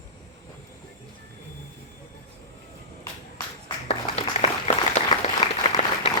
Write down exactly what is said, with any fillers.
(no speech)